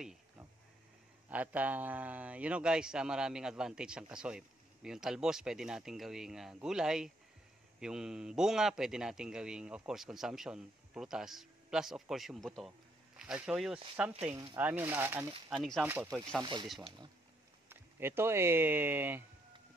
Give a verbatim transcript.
At uh, you know guys, uh, maraming advantage ang kasoy. Yung talbos pwede natin gawing uh, gulay, yung bunga pwede natin gawing of course consumption, prutas, plus of course yung buto. I'll show you something, I mean uh, an, an example, for example this one. No? Ito eh